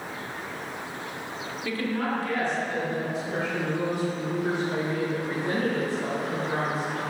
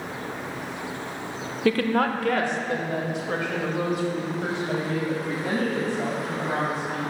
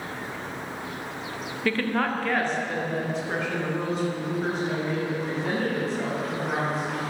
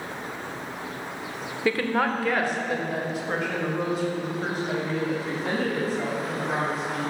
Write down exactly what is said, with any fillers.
He could not guess that that expression arose from the first idea that presented itself around the